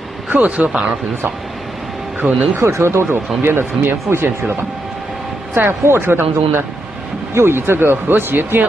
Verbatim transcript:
客车反而很少，可能客车都走旁边的层棉副线去了吧。在货车当中呢，又以这个和谐滇